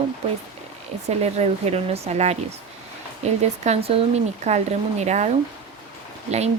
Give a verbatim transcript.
pues se les redujeron los salarios. El descanso dominical remunerado, la